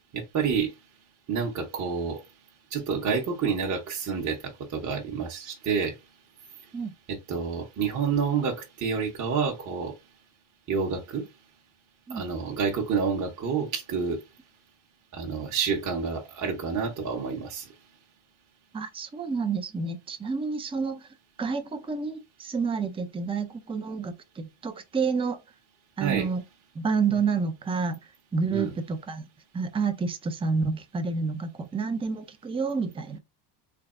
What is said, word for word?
やっぱりなんかこうちょっと外国に長く住んでたことがありまして、うん、えっと日本の音楽っていうよりかはこう洋楽、うん、あの外国の音楽を聴くあの習慣があるかなとは思います。あ、そうなんですね。ちなみにその外国に住まれてて、外国の音楽って特定の、あはい。のバンドなのか、グうルーん。プとか、あアーティストさんの聞かれるのか、こう何でも聞くよみたいな。